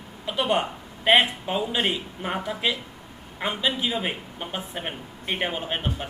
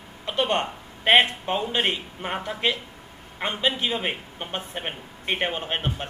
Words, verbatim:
অথবা tax boundary না থাকে আনবেন কিভাবে? নাম্বার সেভেন, এটা বলা হয় নাম্বার